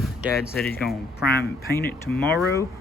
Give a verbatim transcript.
Dad said he's gonna prime and paint it tomorrow.